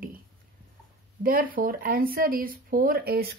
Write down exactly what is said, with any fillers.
Therefore, answer is four a square.